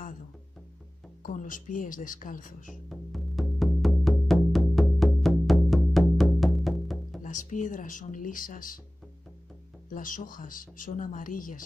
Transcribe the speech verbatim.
con los pies descalzos. Las piedras son lisas, las hojas son amarillas